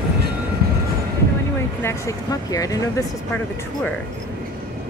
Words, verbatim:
I didn't know anywhere you can actually come up here. I didn't know this was part of the tour.